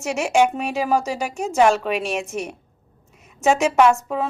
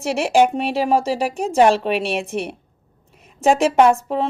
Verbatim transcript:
চেড়ে এক মিনিটের মতো এটাকে জাল করে নিয়েছি। যাতে পাঁচফোড়ন